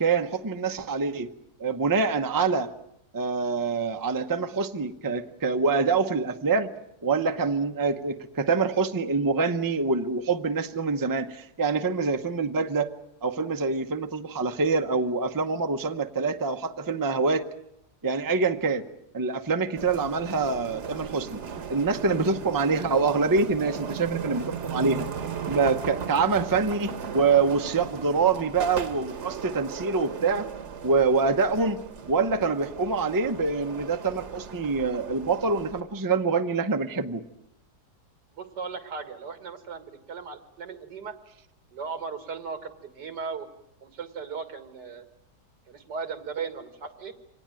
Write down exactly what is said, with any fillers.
كان حكم الناس عليه بناء على آه على تامر حسني وادائه في الافلام، ولا كان كتامر حسني المغني وحب الناس له من زمان؟ يعني فيلم زي فيلم البدله، او فيلم زي فيلم تصبح على خير، او افلام عمر وسلمى الثلاثه، او حتى فيلم اهواك، يعني ايا كان الافلام الكتيره اللي عملها تامر حسني، الناس كانت بتحكم عليها، او اغلبيه الناس انت شايف ان كانت بتحكم عليها كعمل فني وسياق درامي بقى وقصد تمثيله وبتاع وادائهم، ولا كانوا بيحكموا عليه بان ده تامر حسني البطل وان تامر حسني ده المغني اللي احنا بنحبه؟ بص اقول لك حاجه، لو احنا مثلا بنتكلم على الافلام القديمه اللي هو عمر وسلمى وكابتن هيما ومسلسل اللي هو كان كان اسمه ادم ده باين ولا مش عارف ايه،